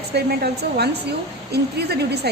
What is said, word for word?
experiment also. Once you increase the duty cycle